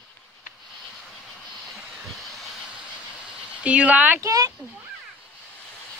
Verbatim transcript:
Do you like it?